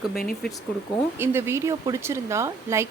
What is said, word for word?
Benefits கொடுக்கும். இந்த video பிடிச்சிருந்தா லைக்